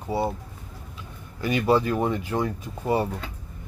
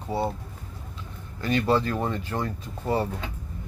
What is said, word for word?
club. Anybody want to join to club?